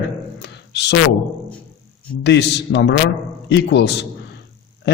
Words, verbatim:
So this number equals